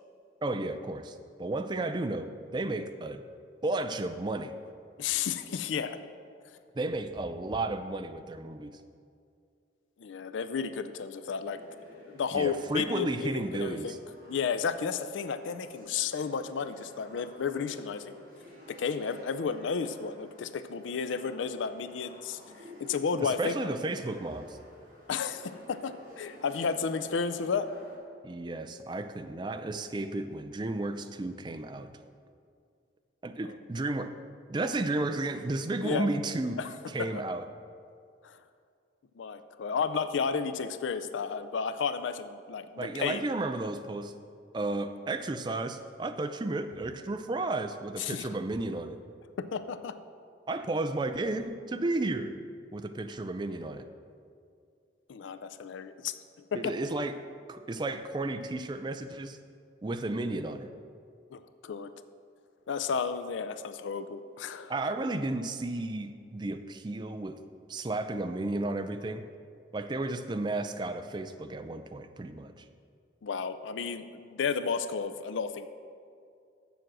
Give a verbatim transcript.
Oh yeah, of course. But one thing I do know, they make a bunch of money. Yeah. They make a lot of money with their movies. Yeah, they're really good in terms of that. Like the Yeah, whole frequently bidding hitting and billions. everything. Yeah, exactly. That's the thing. Like they're making so much money, just like rev revolutionizing the game. Ev everyone knows what Despicable Me is. Everyone knows about Minions. It's a worldwide thing Especially the now. Facebook moms. Have you had some experience with that? Yes, I could not escape it when DreamWorks two came out. Uh, DreamWorks. Did I say DreamWorks again? Despicable Yeah. Me two came out. My God, I'm lucky. I didn't need to experience that, but I can't imagine like the Like, yeah, like you pain. remember those posts? Uh, exercise. I thought you meant extra fries with a picture of a minion on it. I paused my game to be here with a picture of a minion on it. Nah, that's hilarious. It, it's like it's like corny T-shirt messages with a minion on it. God, that sounds yeah, that sounds horrible. I, I really didn't see the appeal with slapping a minion on everything. Like they were just the mascot of Facebook at one point, pretty much. Wow, I mean they're the mascot of a lot of things